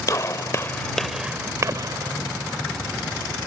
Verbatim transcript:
(no speech)